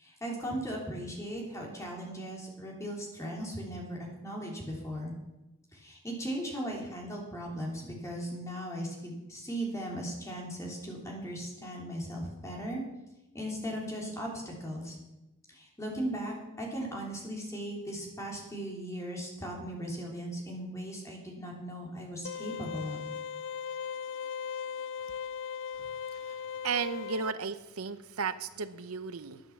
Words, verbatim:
I've come to appreciate how challenges reveal strengths we never acknowledged before. It changed how I handle problems because now I see, see them as chances to understand myself better instead of just obstacles. Looking back, I can honestly say these past few years taught me resilience in ways I did not know I was capable of. And you know what? I think that's the beauty.